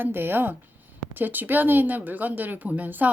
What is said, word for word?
한데요. 제 주변에 있는 물건들을 보면서